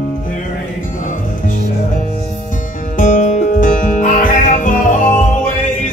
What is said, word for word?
There ain't much else.